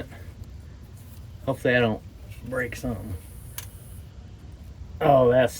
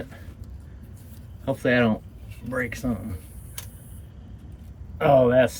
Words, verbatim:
Hopefully I don't break something. Oh, that's